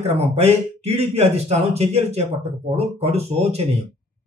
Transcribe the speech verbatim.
క్రమంపై TDP అధిష్టానం చర్యలు చేపట్టకపోవడం కడు శోచనీయం.